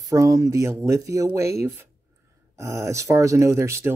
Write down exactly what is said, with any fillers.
from the Alethea wave. Uh, as far as I know, they're still